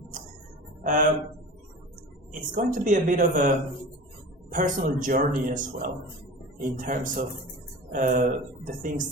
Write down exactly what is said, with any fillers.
Um, it's going to be a bit of a personal journey as well, in terms of uh, the things